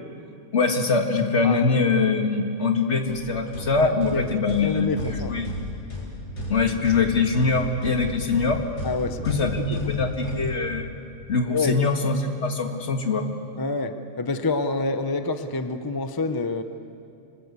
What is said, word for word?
Ouais, c'est ça. J'ai fait une année euh, en doublette, et cetera. Tout ça, où en fait, eh ben, j'ai pu jouer. Ouais, j'ai pu jouer avec les juniors et avec les seniors. Ah ouais, du coup, ça m'a permis d'intégrer euh, le groupe ouais, senior sans, à cent pour cent, tu vois. Ouais, ouais. Parce qu'on est, on est d'accord que c'est quand même beaucoup moins fun. Euh,